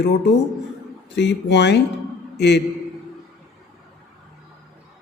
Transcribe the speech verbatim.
zero to three point eight.